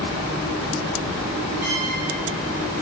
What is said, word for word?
(no speech)